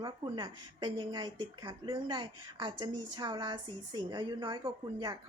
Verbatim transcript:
ว่าคุณน่ะเป็นยังไงติดขัดเรื่องใดอาจจะมีชาวราศีสิงห์อายุน้อยกว่าคุณอยาก